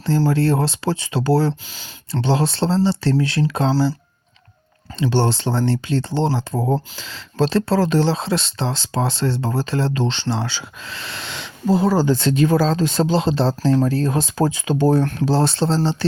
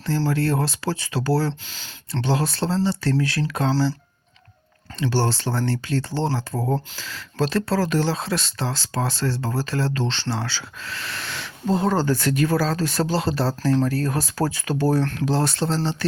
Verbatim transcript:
Марія, Господь з тобою, благословенна ти між жінками, благословений плід лона Твого, бо Ти породила Христа, Спаса і Збавителя душ наших. Богородице, Діво, радуйся, благодатна Марія, Господь з тобою, благословенна ти